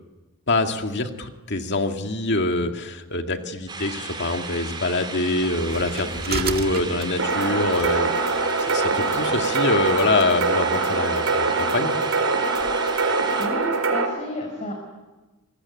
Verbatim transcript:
Pas assouvir toutes tes envies, heu heu, d'activités, que ce soit par exemple aller se balader, heu, voilà, faire du vélo, heu, dans la nature, heu, ça te pousse aussi, heu, voilà, à vouloir rentrer dans la campagne? Oui, tout à fait, enfin